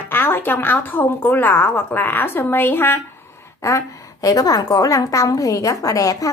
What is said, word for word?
áo ở trong áo thun của lọ hoặc là áo sơ mi ha. Đó thì cái phần cổ lăng tông thì rất là đẹp ha